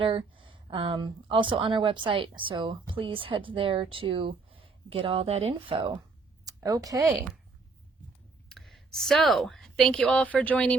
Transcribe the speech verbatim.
um, also on our website, so please head there to get all that info. Okay, so thank you all for joining me.